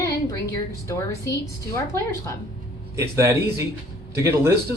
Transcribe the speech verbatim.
And bring your store receipts to our Players Club. It's that easy. To get a list of